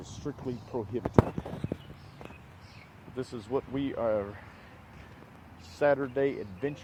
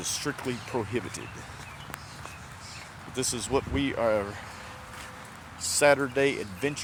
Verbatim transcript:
strictly prohibited. This is what we are Saturday adventure